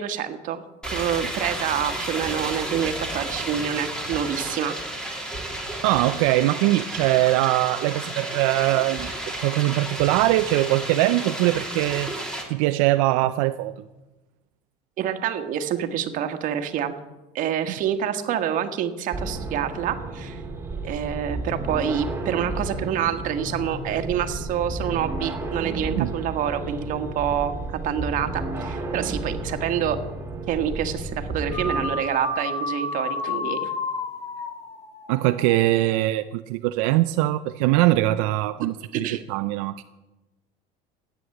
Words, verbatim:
duecento, presa più o meno nel duemilaquattordici, milione, nuovissima. Ah, ok, ma quindi cioè, la, l'hai presa per eh, qualcosa in particolare? C'era qualche evento oppure perché ti piaceva fare foto? In realtà mi è sempre piaciuta la fotografia. Eh, finita la scuola avevo anche iniziato a studiarla, eh, però poi per una cosa o per un'altra, diciamo, è rimasto solo un hobby, non è diventato un lavoro, quindi l'ho un po' abbandonata. Però sì, poi sapendo che mi piacesse la fotografia me l'hanno regalata i miei genitori, quindi... Ha qualche, qualche ricorrenza? Perché a me l'hanno regalata quando ho fatto diciotto anni la macchina.